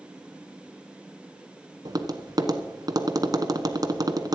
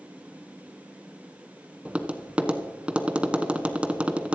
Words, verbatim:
(no speech)